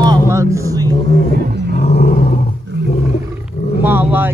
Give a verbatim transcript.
Молодцы. Молодцы.